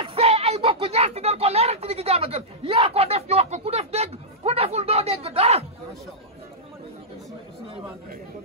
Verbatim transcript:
fee ay bokk ñaar si dañ ko leeral ci digg jaama gën yaa ko def ñu wax ko ku def dégg ku deful doo dégg dara